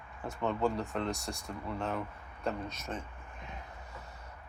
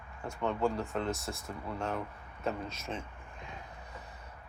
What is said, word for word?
as my wonderful assistant will now demonstrate.